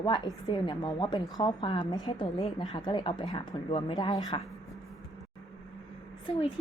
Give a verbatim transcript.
ว่า Excel เนี่ยมองว่าเป็นข้อความไม่ใช่ตัวเลขนะคะก็เลยเอาไปหาผลรวมไม่ได้ค่ะซึ่งวิธี